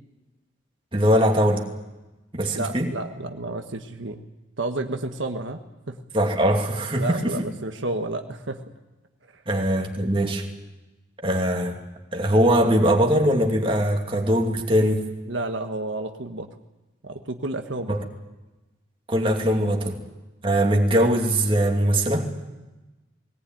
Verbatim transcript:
اللي هو العتاولة. مثل لا فيه. لا لا، ما مثلش فيه. انت قصدك باسم سمرة، ها؟ صح اه. لا لا، بس مش هو، لا. آه، طب ماشي. آه هو بيبقى بطل ولا بيبقى كدور تاني؟ لا لا، هو على طول بطل. على طول كل افلامه بطل. بطل. كل أفلامه بطل. آه متجوز آه ممثلة.